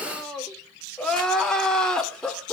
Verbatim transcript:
Oh!